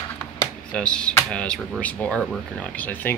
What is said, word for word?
if this has reversible artwork or not, because I think